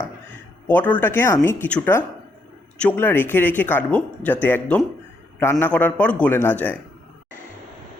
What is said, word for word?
পটলটাকে আমি কিছুটা চোগলা রেখে রেখে কাটবো, যাতে একদম রান্না করার পর গলে না যায়।